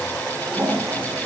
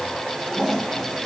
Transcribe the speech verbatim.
(no speech)